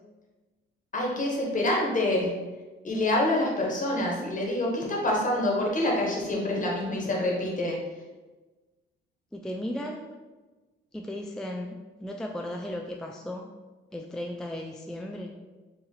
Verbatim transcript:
Ay, qué desesperante. Y le hablo a las personas y le digo, ¿qué está pasando? ¿Por qué la calle siempre es la misma y se repite? Y te miran y te dicen, ¿no te acordás de lo que pasó el treinta de diciembre?